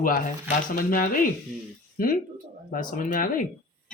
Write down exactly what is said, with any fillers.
हुआ है। बात समझ में आ गई? हम्म बात समझ में आ गई?